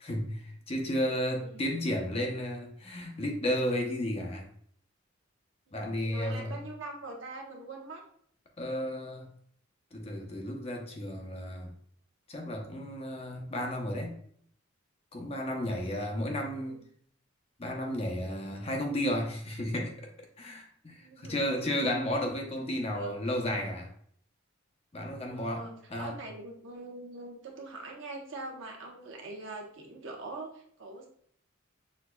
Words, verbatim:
chứ chưa tiến triển lên ờ, leader hay cái gì cả. Bạn thì Rồi là bao nhiêu năm rồi ta, mình quên mất. ờ, từ từ từ lúc ra trường là chắc là cũng uh, ba năm rồi đấy, cũng ba năm nhảy ờ, mỗi năm ba năm nhảy ờ, hai công ty rồi. chưa Ừ. chưa gắn bó được với công ty nào lâu dài cả. Bạn có gắn bó Ờ, ở à? mà ừm, cho tôi hỏi nha, sao mà ông lại ờ, chuyển chỗ cũ?